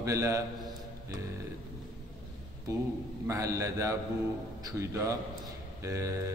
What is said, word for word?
Belə e, bu məhəllədə, bu köydə e,